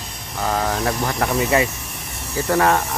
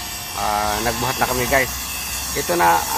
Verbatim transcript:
uh, nagbuhat na kami guys. Ito na